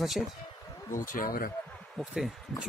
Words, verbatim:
Začít? Volčí, ahora. Uch ty,